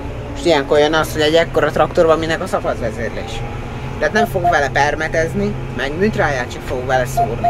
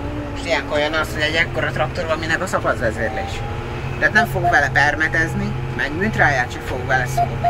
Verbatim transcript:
És ilyenkor jön az, hogy egy ekkora traktor van, aminek a szakadvezérlés. Tehát nem fog vele permetezni, meg műtráját csak fog vele szúrni.